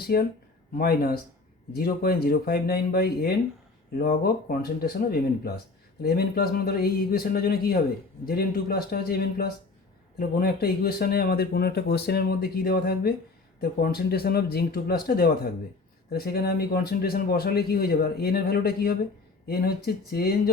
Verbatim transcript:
Minus zero point zero five nine by N log of concentration of M N plus. তাহলে M N plus মানে ধরো এই ইকুয়েশনটার জন্য কী হবে, জেড এন টু প্লাসটা হচ্ছে এম এন প্লাস। তাহলে কোনো একটা ইকুয়েশনে আমাদের কোনো একটা কোশ্চেনের মধ্যে কী দেওয়া থাকবে, তো কনসেন্ট্রেশন অফ জিঙ্ক টু প্লাসটা দেওয়া থাকবে। তাহলে সেখানে আমি কনসেন্ট্রেশন বসালে কী হয়ে যাবে, আর এন এর ভ্যালুটা কী হবে, এন হচ্ছে চেঞ্জ